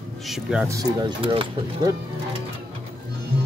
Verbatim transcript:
Should be able to see those rails pretty good.